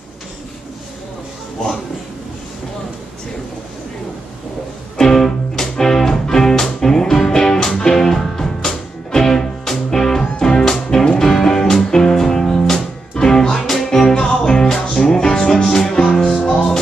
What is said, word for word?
One. One, two,